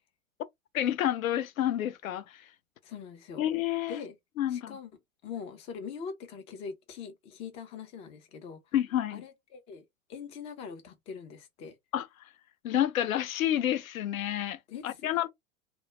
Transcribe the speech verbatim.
けに感動したんですか？そうなんですよ。ええ、で、なんだ。しかも、それ見終わってから気づいき聞いた話なんですけど、はいはい。あれって演じながら歌ってるんですって。あ、なんからしいですね。です。アリアナ